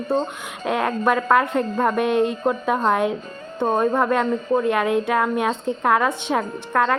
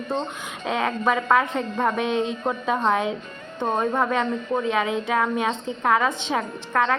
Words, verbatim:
কিন্তু একবার পারফেক্টভাবে ই করতে হয়, তো ওইভাবে আমি করি। আর এটা আমি আজকে কারা শাক কারা